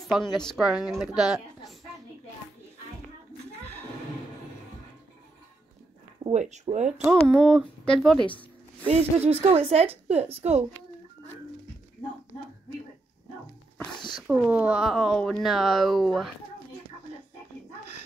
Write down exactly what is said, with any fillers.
fungus growing in the dirt. Which would? Oh, more dead bodies. We need to go to a school, it said. Look, school. No, no, we would, no. School, oh no.